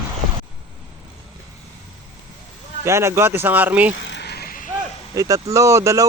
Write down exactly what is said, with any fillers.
Yan, nagwat isang army. Ay, tatlo, dalawa.